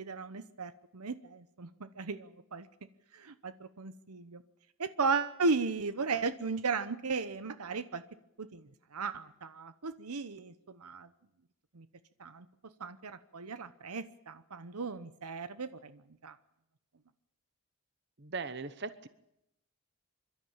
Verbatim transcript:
chiedere a un esperto come te, insomma, magari ho qualche altro consiglio. E poi vorrei aggiungere anche magari qualche tipo di insalata, così insomma, visto che mi piace tanto, posso anche raccoglierla fresca, quando mi serve vorrei mangiarla, insomma. Bene, in effetti